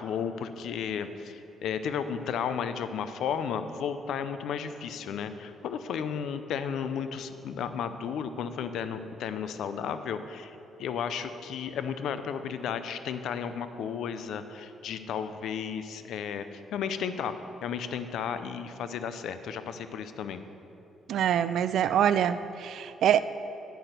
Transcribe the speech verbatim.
ou porque é, teve algum trauma ali de alguma forma, voltar é muito mais difícil, né? Quando foi um término muito maduro, quando foi um término, um término saudável, eu acho que é muito maior a probabilidade de tentarem alguma coisa, de talvez é, realmente tentar, realmente tentar e fazer dar certo. Eu já passei por isso também. É, mas é, olha, é,